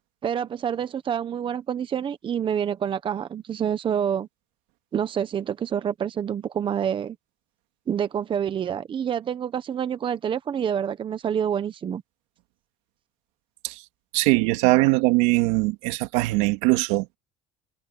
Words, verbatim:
pero a pesar de eso estaba en muy buenas condiciones y me viene con la caja. Entonces eso, no sé, siento que eso representa un poco más de, de confiabilidad. Y ya tengo casi un año con el teléfono y de verdad que me ha salido buenísimo. Sí, yo estaba viendo también esa página, incluso.